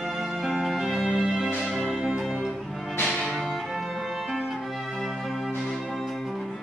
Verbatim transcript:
(no speech)